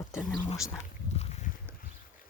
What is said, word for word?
не можна.